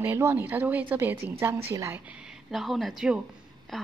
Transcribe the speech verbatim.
联络你，他就会特别紧张起来，然后呢就。